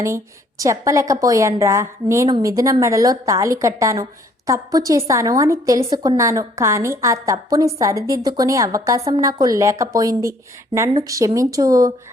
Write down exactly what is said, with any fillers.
అని చెప్పలేకపోయాన్రా. నేను మిథున మెడలో తాళి కట్టాను, తప్పు చేశాను అని తెలుసుకున్నాను. కానీ ఆ తప్పుని సరిదిద్దుకునే అవకాశం నాకు లేకపోయింది. నన్ను క్షమించు